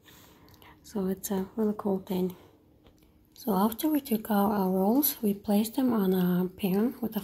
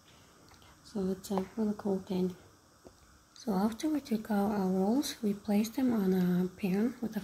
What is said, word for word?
So it's a really cool thing. So after we took out our rolls, we placed them on a pan with a